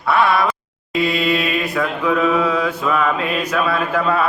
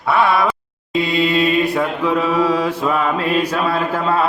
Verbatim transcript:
Sadguru Swami Samarth.